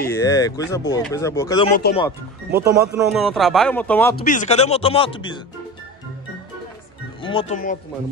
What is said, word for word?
É, coisa boa, coisa boa. Cadê o motomoto? Motomoto não, não, não trabalha, motomoto. Bisa, cadê o motomoto, Bisa? O motomoto, mano.